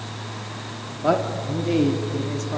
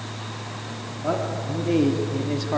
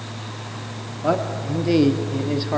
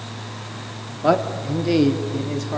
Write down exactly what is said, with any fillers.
But indeed, it is hard.